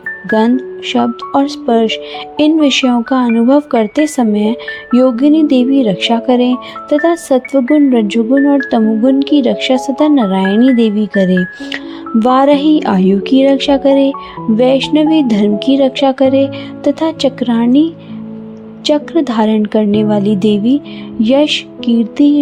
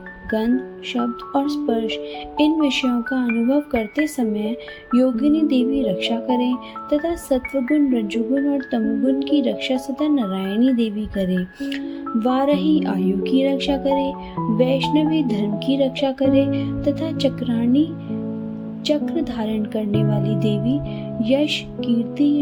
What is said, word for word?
गंध, शब्द और स्पर्श इन विषयों का अनुभव करते समय योगिनी देवी रक्षा करें तथा सत्वगुण, रजोगुण और तमोगुण की रक्षा सदा नारायणी देवी करें। वाराही आयु की रक्षा करे, वैष्णवी धर्म की रक्षा करे तथा चक्राणी चक्र धारण करने वाली देवी यश, कीर्ति,